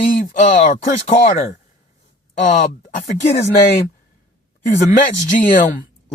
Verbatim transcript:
Steve, uh, or Chris Carter. Uh, I forget his name. He was a Mets G M